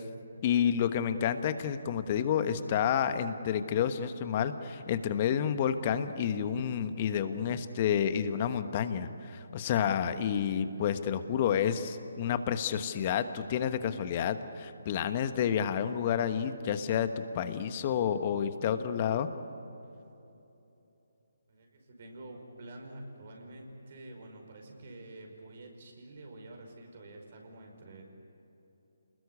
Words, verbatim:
Y lo que me encanta es que, como te digo, está entre, creo, si no estoy mal, entre medio de un volcán y de un, y de un, este, y de una montaña. O sea, y pues te lo juro, es una preciosidad. ¿Tú tienes de casualidad planes de viajar a un lugar ahí, ya sea de tu país o, o irte a otro lado? Mira que si tengo planes actualmente, bueno, parece que voy a Chile, voy a Brasil, todavía está como entre